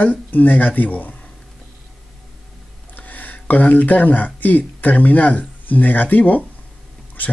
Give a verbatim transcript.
negativo. Con alterna y terminal negativo